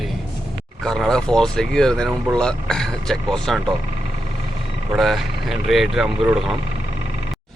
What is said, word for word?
കർണാടക ഫോറസ്റ്റിലേക്ക് കയറുന്നതിന് മുമ്പുള്ള ചെക്ക് പോസ്റ്റാണ് കേട്ടോ. ഇവിടെ എൻട്രി ആയിട്ട് അമ്പത് രൂപ കൊടുക്കണം.